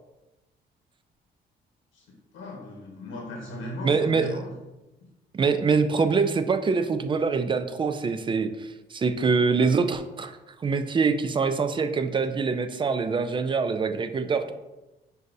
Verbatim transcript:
Ah, euh, moi, personnellement, Mais, j'en ai mais, d'autres. mais, mais le problème, c'est pas que les footballeurs, ils gagnent trop, c'est, c'est, c'est que les autres métiers qui sont essentiels, comme tu as dit, les médecins, les ingénieurs, les agriculteurs,